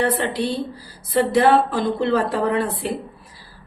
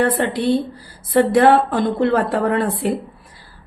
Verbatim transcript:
यासाठी सध्या अनुकूल वातावरण असेल.